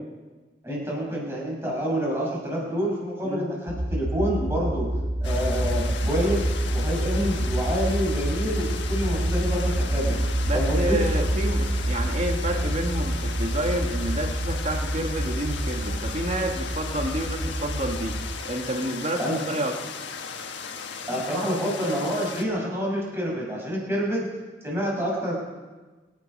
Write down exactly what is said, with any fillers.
يعني انت ممكن يعني انت اولى بال عشرة آلاف دول في مقابل انك خدت تليفون برضه آه كويس وهاي اند وعالي وجميل وكل المميزات اللي انت محتاجها. بس في يعني ايه الفرق بينهم في الديزاين؟ ان ده الشاشه بتاعته كيرفد ودي مش كيرفد، ففي ناس بتفضل دي وفي ناس بتفضل دي. انت بالنسبه لك ايه الطريقه؟ انا بفضل ال أربعة وعشرين عشان هو مش كيرفد، عشان الكيرفد سمعت اكتر